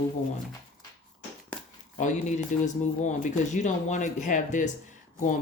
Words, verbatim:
move on. All you need to do is move on, because you don't want to have this going